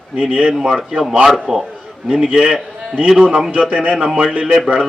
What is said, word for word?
ನೀನು ಏನು ಮಾಡ್ತೀಯೋ ಮಾಡ್ಕೋ. ನಿನಗೆ ನೀನು ನಮ್ಮ ಜೊತೆನೇ ನಮ್ಮ ಹಳ್ಳಿಲೇ ಬೆಳೆದ